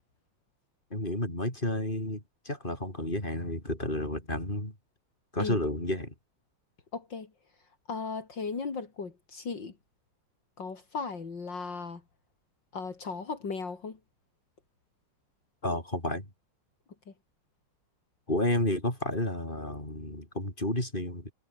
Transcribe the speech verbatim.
Em nghĩ mình mới chơi chắc là không cần giới hạn, thì từ từ rồi mình hẳn có số Ừ, lượng giới hạn. ok. Ờ, thế nhân vật của chị có phải là ờ, chó hoặc mèo không? Ờ không phải. Ok. Của em thì có phải là công chúa Disney không?